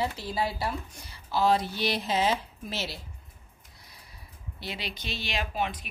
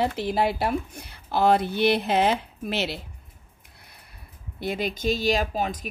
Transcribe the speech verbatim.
तीन आइटम। और ये है मेरे, ये देखिए ये अब पॉन्ड्स की